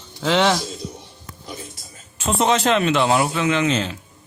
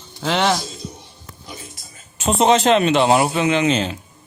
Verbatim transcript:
예? 초소 가셔야 합니다, 만옥병장님.